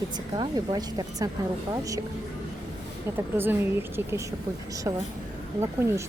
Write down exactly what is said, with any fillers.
Цікаві, бачите, акцентний рукавчик. Я так розумію, їх тільки що повішали. Лаконічно